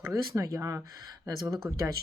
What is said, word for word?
корисно. Я з великою вдячністю